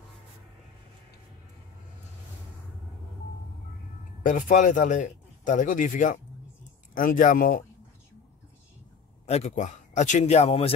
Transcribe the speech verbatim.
Per fare tale, tale codifica andiamo, ecco qua, accendiamo come